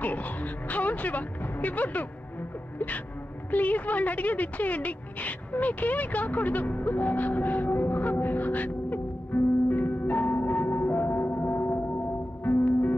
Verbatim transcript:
తీసుకో. అవును శివ, ఇవ్వద్దు ప్లీజ్. వాళ్ళు అడిగేది ఇచ్చేయండి, మీకేమీ కాకూడదు.